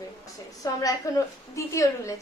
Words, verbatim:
so আমরা এখন দ্বিতীয় রুলে